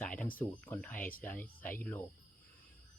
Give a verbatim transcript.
สายทั้งสูตรคนไทยสายสายยุโรป